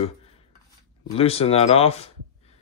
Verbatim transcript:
Loosen that off.